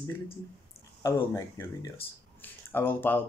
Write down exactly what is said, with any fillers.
visibility, I will make new videos. I will